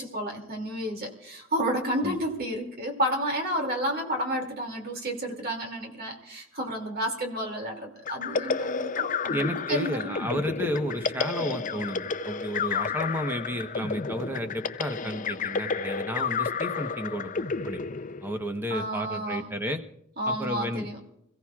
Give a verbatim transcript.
போலாம் இந்த நியூ ஏஜ. அவரோட கன்டென்ட் அப்படி இருக்கு. படமா ஏன்னா அவரது எல்லாமே படமா எடுத்துட்டாங்க. டூ ஸ்டேட்ஸ் எடுத்துட்டாங்கன்னு நெனைக்கிறேன். அப்புறம் அந்த பாஸ்கெட் பால் விளையாடுறது. அது எனக்கு அவரது ஒரு ஷாலோவா தோணுது. ஓகே ஒரு அகலமா மேபி இருக்கலாமே தவிர, டெப்த்தா இருக்கான்னு கேட்டீங்கன்னா கிடையாது. நான் வந்து ஸ்டீஃபன் கிங்கோட புக் படிப்பேன். அவர் வந்து ஆ, ஹாரர் ரைட்டரு. ஆமா அப்புறம் வென் தெரியும்.